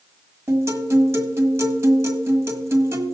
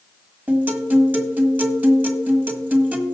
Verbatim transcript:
(no speech)